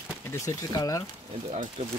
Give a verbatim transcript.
এটা সেটের কালার, এটা আরেকটা